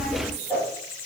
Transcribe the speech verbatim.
(no speech)